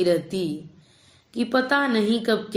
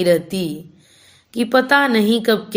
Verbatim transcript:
रहती कि पता नहीं कब